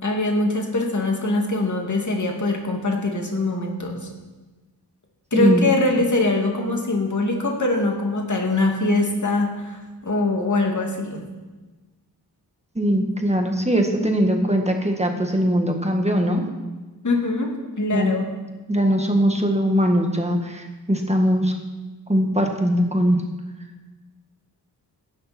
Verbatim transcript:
habría muchas personas con las que uno desearía poder compartir esos momentos. Creo mm. que realizaría algo como simbólico, pero no como tal una fiesta o, o algo así. Sí, claro, sí, esto teniendo en cuenta que ya pues el mundo cambió, ¿no? Ujú, Ya, claro. ya no somos solo humanos, ya estamos compartiendo con